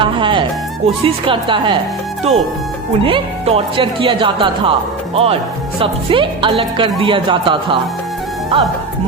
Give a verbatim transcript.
है, कोशिश करता है तो उन्हें टॉर्चर किया जाता था और सबसे अलग कर दिया जाता था। अब